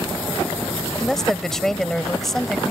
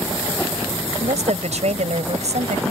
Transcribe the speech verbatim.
Most of the trade delivered sent